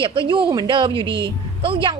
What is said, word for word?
เหยียบก็ยู่เหมือนเดิมอยู่ดีก็ยัง